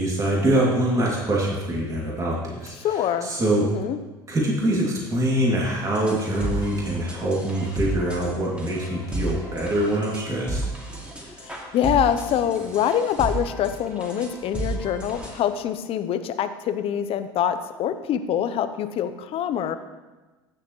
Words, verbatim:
So I do have one last question for you then about this. Sure. So hmm could you please explain how journaling can help me figure out what makes me feel better when I'm stressed? Yeah, so writing about your stressful moments in your journal helps you see which activities and thoughts or people help you feel calmer